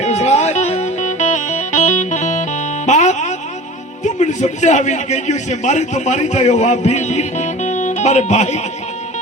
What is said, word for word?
તું મને સમજાવીને કહી ગયું છે મારે તો મારી જાય વા ભીર ભીર મારે ભાઈ